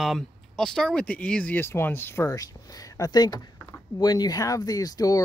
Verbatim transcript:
Um, I'll start with the easiest ones first. I think when you have these doors,